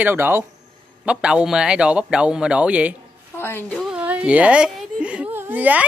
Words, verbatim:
Đâu độ bóc đầu mà idol bóc đầu mà độ gì thôi chú ơi dễ dễ